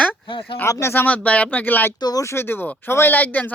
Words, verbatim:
হ্যাঁ আপনি সামাদ ভাই আপনাকে লাইক তো অবশ্যই দেব সবাই লাইক দেন